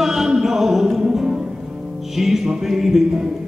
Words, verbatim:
I know she's my baby.